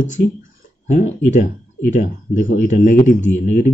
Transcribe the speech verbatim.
এটা এটা এটা দেখো এটা নেগেটিভ দিয়ে নেগেটিভ